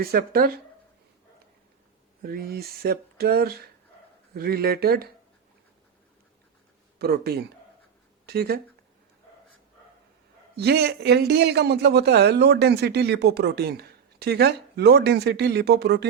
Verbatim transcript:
receptor receptor related protein. ठीक है, ये एल डी एल का मतलब होता है लो डेंसिटी लिपोप्रोटीन। ठीक है, लो डेंसिटी लिपोप्रोटीन